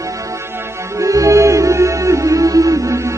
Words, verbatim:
(no speech)